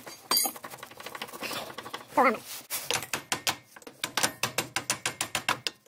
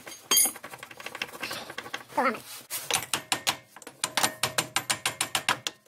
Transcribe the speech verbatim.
또 하나.